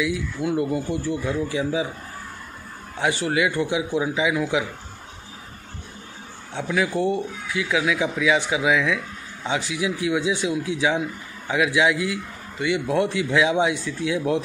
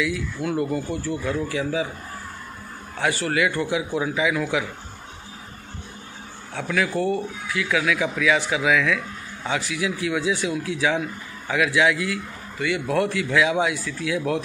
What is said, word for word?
उन लोगों को जो घरों के अंदर आइसोलेट होकर, क्वारंटाइन होकर अपने को ठीक करने का प्रयास कर रहे हैं। ऑक्सीजन की वजह से उनकी जान अगर जाएगी तो ये बहुत ही भयावह स्थिति है, बहुत